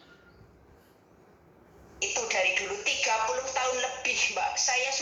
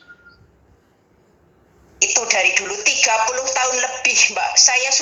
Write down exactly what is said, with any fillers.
Itu dari dulu tiga puluh tahun lebih, Mbak. Saya